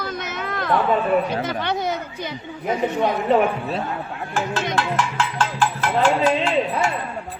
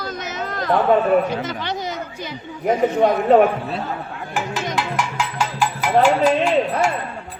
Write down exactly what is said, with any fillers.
சாம்பார் ஏன் இல்ல அதாவது